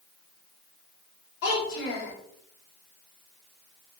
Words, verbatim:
Enter.